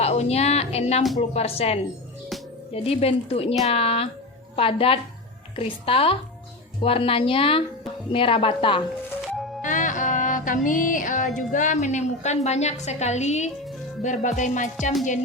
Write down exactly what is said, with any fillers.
K U-nya enam puluh persen. Jadi bentuknya padat kristal, warnanya merah bata. Nah, uh, kami uh, juga menemukan banyak sekali berbagai macam jenis